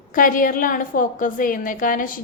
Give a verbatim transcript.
കരിയറിലാണ് focus ചെയ്യുന്നത്. കാരണം